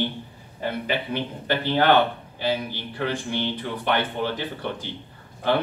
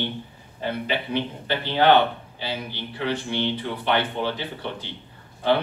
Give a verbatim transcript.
and back me, back me up and encourage me to fight for the difficulty.